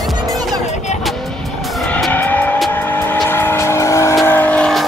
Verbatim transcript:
(no speech)